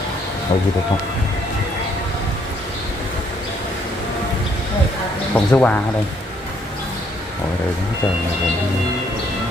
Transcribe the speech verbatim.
Lagi được không? Phòng số ba ở đây. Ở đây cũng trời này